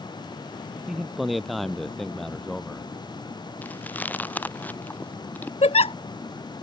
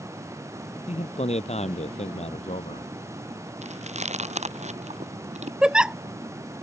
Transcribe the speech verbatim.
Plenty of time to think matters over.